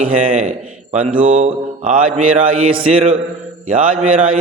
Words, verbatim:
है। बंधुओं, आज मेरा ये सिर आज मेरा